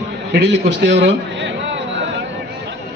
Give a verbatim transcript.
ಹಿಡೀಲಿ ಕುಸ್ತಿಯವರು.